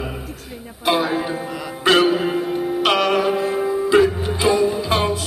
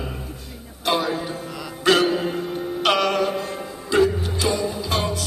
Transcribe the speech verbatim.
I'd build a big tall house